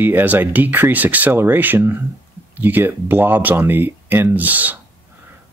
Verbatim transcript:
As I decrease acceleration, you get blobs on the ends